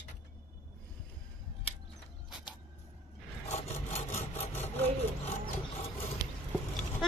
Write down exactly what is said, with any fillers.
Wait.